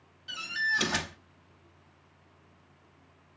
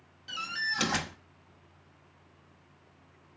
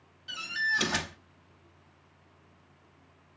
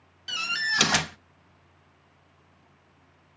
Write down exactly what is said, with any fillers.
(no speech)